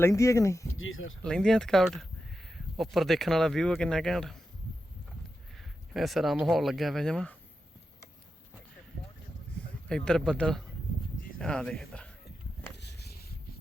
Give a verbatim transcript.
ਲੈਂਦੀ ਹੈ ਕਿ ਨਹੀਂ ਜੀ ਸਰ ਲੈਂਦੀਆਂ ਥਕਾਵਟ ਉੱਪਰ ਦੇਖਣ ਵਾਲਾ ਵਿਊ ਕਿੰਨਾ ਘੈਂਟ ਇਸ ਤਰ੍ਹਾਂ ਮਾਹੌਲ ਲੱਗਿਆ ਪਿਆ ਜਮਾਂ ਇੱਧਰ ਬੱਦਲ ਆ ਦੇਖ ਇੱਧਰ